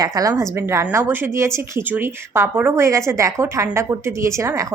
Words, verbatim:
দেখালাম হাজবেন্ড রান্নাও বসে দিয়েছে, খিচুড়ি পাঁপড়ও হয়ে গেছে। দেখো ঠান্ডা করতে দিয়েছিলাম, এখন